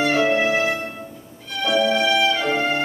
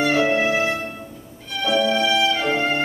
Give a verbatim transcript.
(no speech)